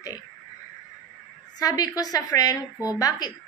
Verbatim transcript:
Sabi ko sa friend ko, bakit